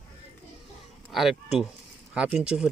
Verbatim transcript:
আর একটু half inch